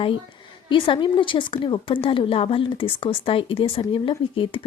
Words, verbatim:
ఈ సమయంలో చేసుకునే ఒప్పందాలు లాభాలను తీసుకువస్తాయి. ఇదే సమయంలో మీ కీర్తి